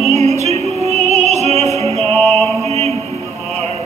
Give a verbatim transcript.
Und Josef nahm ihn